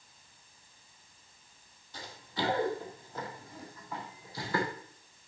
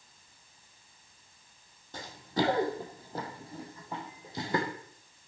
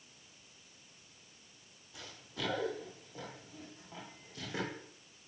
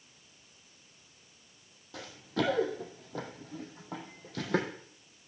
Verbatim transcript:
(no speech)